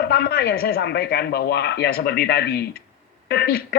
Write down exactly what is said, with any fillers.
Pertama yang saya sampaikan bahwa yang seperti tadi, ketika